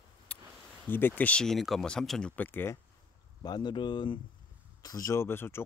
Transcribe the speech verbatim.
이백 개씩이니까 뭐 삼천육백 개. 마늘은 두 접에서 조금